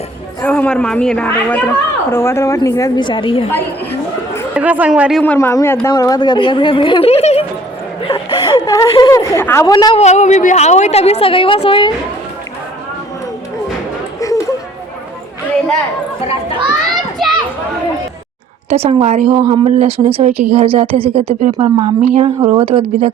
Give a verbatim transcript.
अब हमार मामी है ना रोवत रोवत रोवत निकलत बेचारी है देखो संगवारी हमार मामी एकदम रोवत गद गद आवो ना वो भी बिहाव होई तभी सगाई बस होई तो संगवारी हो हम सुने सभी के घर जाते से कहते फिर हमार मामी है रोवत रोवत विदा